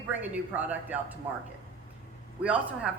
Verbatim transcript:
bring a new product out to market. We also have